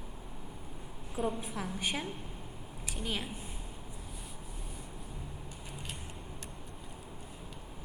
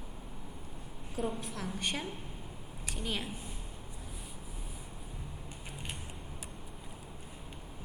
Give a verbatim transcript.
group function sini ya.